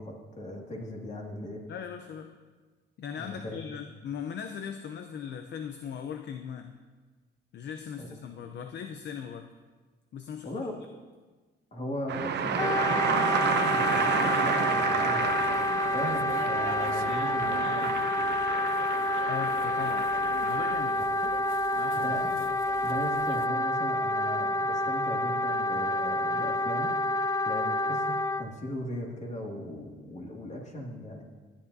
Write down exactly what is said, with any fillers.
فتجذب يعني لايه؟ لا يا باشا لا. يعني عندك المشاهد. ال- م- منزل يا اسطى، منزل فيلم اسمه وركينج مان، جيسون ستاثام برضه، هتلاقيه في السينما برضه، بس ما شفتوش والله لسه. هو هو بصراحة فاهم ف عشرين دقيقة. اه طبعا. والله جامد يا اسطى. اه والله. لا لا يا اسطى، هو مثلا انا بستمتع جدا ب- بافلامه، لان تحس تمثيله ريال كده و... وال- والاكشن يعني